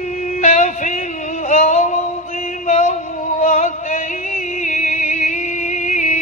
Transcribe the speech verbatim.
في الأرض مرتين